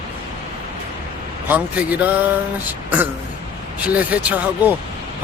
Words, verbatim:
광택이랑 실내 세차하고